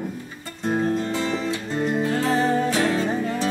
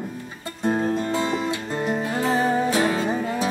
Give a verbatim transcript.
(no speech)